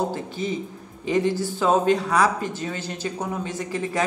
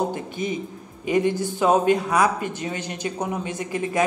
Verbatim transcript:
aqui, ele dissolve rapidinho e a gente economiza aquele gás